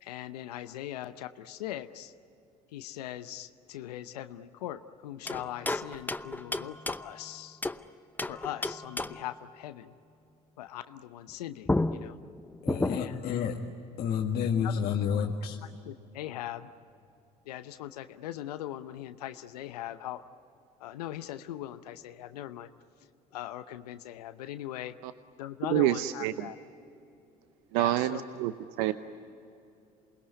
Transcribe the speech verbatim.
And in Isaiah chapter six, he says to his heavenly court, whom shall I send who will go for us, for us on the behalf of heaven? But I'm the one sending, you know. And, and then he's on Ahab. Yeah, just one second. There's another one when he entices Ahab. How? Uh, no, he says, who will entice Ahab? Never mind. Uh, or convince Ahab. But anyway, those other ones have that. No, I understand what you're saying.